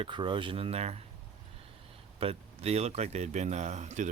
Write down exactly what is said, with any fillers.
corrosion in there, but they look like they had been uh, through the